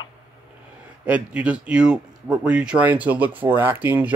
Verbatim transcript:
And you just you were you trying to look for acting